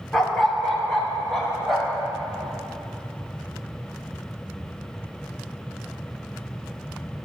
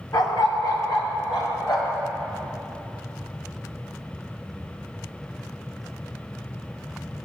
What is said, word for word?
(no speech)